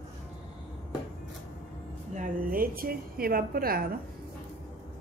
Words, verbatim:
La leche evaporada.